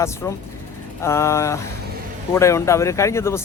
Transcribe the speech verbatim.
Class room കൂടെയുണ്ട്. അവർ കഴിഞ്ഞ ദിവസം